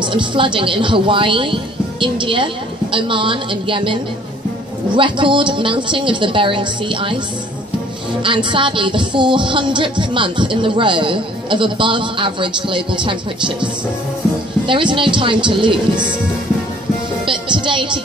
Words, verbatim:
and flooding in Hawaii, India, Oman and Yemen, record melting of the Bering Sea ice, and sadly the four hundredth month in the row of above average global temperatures. There is no time to lose. But today,